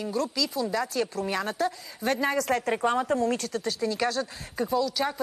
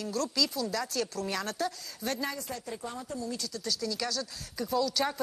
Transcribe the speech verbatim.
Груп и Фондация Промяната. Веднага след рекламата момичетата ще ни кажат какво очакват